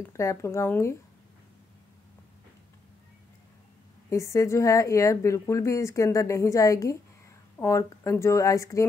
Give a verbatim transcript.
Trap लगाऊंगी। इससे जो है एयर बिल्कुल भी इसके अंदर नहीं जाएगी और जो आइसक्रीम